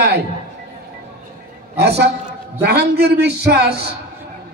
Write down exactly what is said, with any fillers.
Jahangir Biswas